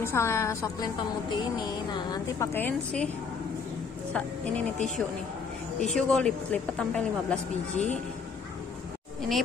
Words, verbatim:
Misalnya Soklin pemutih ini, nah nanti pakein sih ini nih tisu nih. Tisu gue lipet sampai lima belas biji. Ini